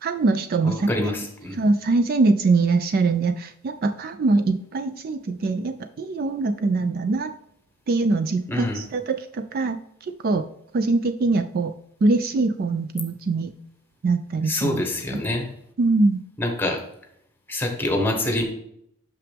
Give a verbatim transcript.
ファンの人もわさ、かります。うそん。う、最前列にいらっしゃるんで、やっぱファンもいっぱいついてて、やっぱいい音楽なんだなっていうのを実感しうん。た時とか、結構個人的にはこう、嬉しい方の気持ちになったりするんそうですよですよ。ね。うん。なんか、さっきお祭り